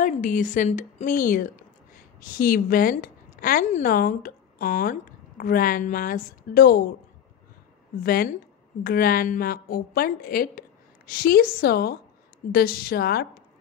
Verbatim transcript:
a decent meal. He went and knocked on Grandma's door. When Grandma opened it, she saw the sharp